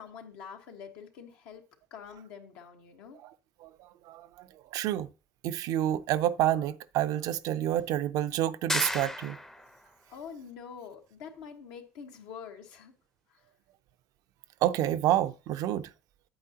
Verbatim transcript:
Someone laugh a little can help calm them down, you know? True. If you ever panic, I will just tell you a terrible joke to distract you. Oh no, that might make things worse. Okay, wow, rude.